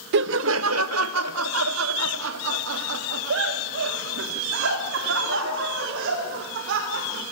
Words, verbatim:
(no speech)